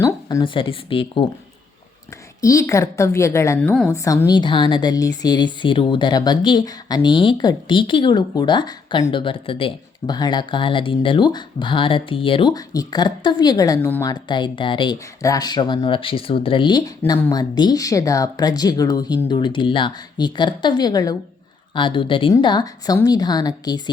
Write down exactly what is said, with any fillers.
ಅನುಸರಿಸಬೇಕು. ಈ ಕರ್ತವ್ಯಗಳನ್ನು ಸಂವಿಧಾನದಲ್ಲಿ ಸೇರಿಸಿರುವುದರ ಬಗ್ಗೆ ಅನೇಕ ಟೀಕೆಗಳು ಕೂಡ ಕಂಡುಬರ್ತದೆ. ಬಹಳ ಕಾಲದಿಂದಲೂ ಭಾರತೀಯರು ಈ ಕರ್ತವ್ಯಗಳನ್ನು ಮಾಡ್ತಾ ಇದ್ದಾರೆ. ರಾಷ್ಟ್ರವನ್ನು ರಕ್ಷಿಸುವುದರಲ್ಲಿ ನಮ್ಮ ದೇಶದ ಪ್ರಜೆಗಳು ಹಿಂದುಳಿದಿಲ್ಲ. ಈ ಕರ್ತವ್ಯಗಳು ಆದುದರಿಂದ ಸಂವಿಧಾನಕ್ಕೆ